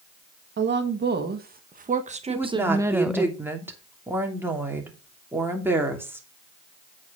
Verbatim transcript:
Along both, forked strips of meadow... He would not be indignant, or annoyed, or embarrassed.